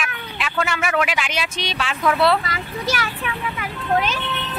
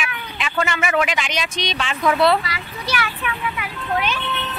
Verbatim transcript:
এখন আমরা রোডে দাঁড়িয়ে আছি, বাস ধরবো।